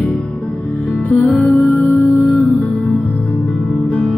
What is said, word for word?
Blue.